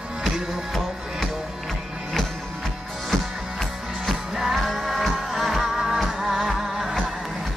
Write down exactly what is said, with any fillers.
Give up on your knees tonight.